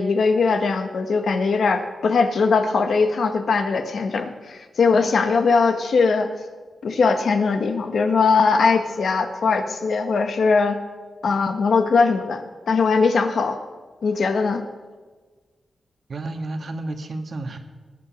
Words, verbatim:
一个月这样子，就感觉有点不太值得跑这一趟去办这个签证，所以我想要不要去不需要签证的地方，比如说埃及啊、土耳其或者是呃摩洛哥什么的，但是我还没想好，你觉得呢？原来原来他那个签证